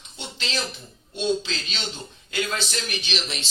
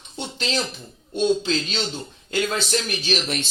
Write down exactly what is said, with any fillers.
O tempo ou o período ele vai ser medido em